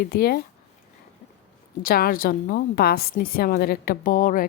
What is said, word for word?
দিয়ে যাওয়ার জন্য বাস নিচে আমাদের একটা বড়